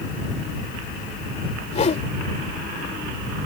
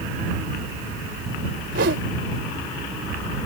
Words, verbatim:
(no speech)